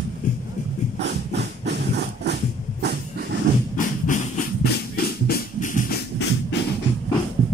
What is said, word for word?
(no speech)